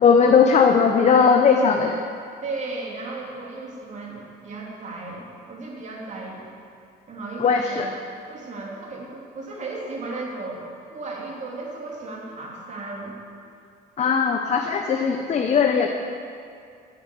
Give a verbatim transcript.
我们都差不多，比较内向的人。对，然后我又喜欢比较宅，我就比较宅，然后又不喜我也是。不喜欢特别，不是很喜欢那种户外运动，但是我喜欢爬山。啊，爬山其实自己一个人也可以。